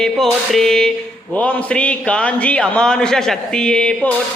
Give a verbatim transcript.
போற்றி. ஓம் ஸ்ரீ காஞ்சி அமானுஷ சக்தியே போற்றி.